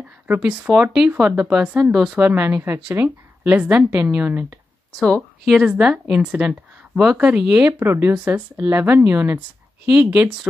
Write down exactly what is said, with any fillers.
rupees forty for the person those who are manufacturing less than ten units. So here is the incident. Worker A produces eleven units. He gets